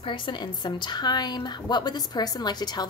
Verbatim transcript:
person in some time. What would this person like to tell